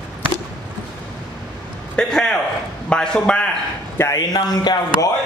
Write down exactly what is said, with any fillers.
Tiếp theo bài số ba, chạy nâng cao gối.